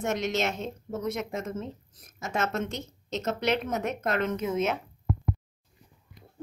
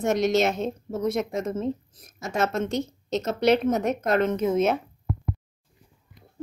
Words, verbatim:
झालेली आहे, बघू शकता तुम्ही। आता आपण ती एका प्लेटमध्ये काढून घेऊया।